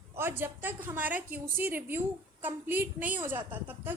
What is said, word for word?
और जब तक हमारा क्यूसी रिव्यू कंप्लीट नहीं हो जाता तब तक